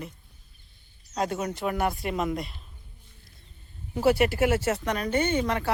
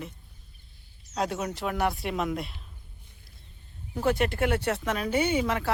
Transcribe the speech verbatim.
అది కొంచెం చూడండి నర్సరీ మంది. ఇంకో చెట్టుకెళ్ళి వచ్చేస్తానండి. మన